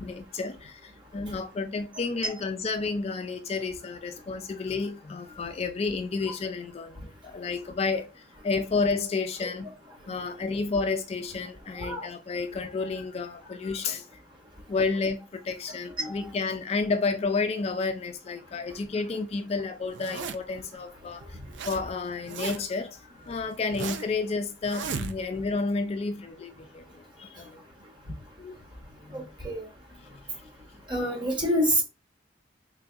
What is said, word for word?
nature. Uh, protecting and conserving uh, nature is a responsibility of uh, every individual and government. Like by afforestation, uh, reforestation, and uh, by controlling uh, pollution, wildlife protection, we can, and by providing awareness, like uh, educating people about the importance of uh, for, uh, nature, uh, can encourage us the environmentally friendly behavior, according to me. Okay. Uh, nature is